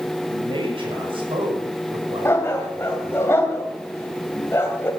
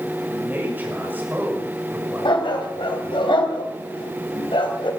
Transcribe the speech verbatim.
may transpose.